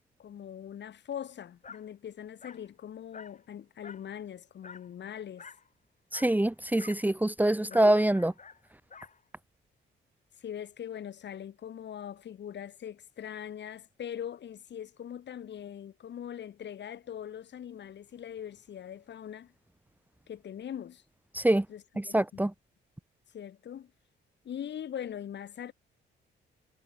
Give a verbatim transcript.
como una fosa donde empiezan a salir como an- alimañas, como animales. Sí, sí, sí, sí, justo eso estaba viendo. Si ves que, bueno, salen como figuras extrañas, pero en sí es como también como la entrega de todos los animales y la diversidad de fauna que tenemos. Sí, Entonces, exacto. ¿cierto? Y bueno, y más